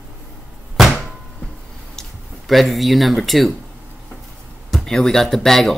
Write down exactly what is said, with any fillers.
Bread review number two. Here we got the bagel.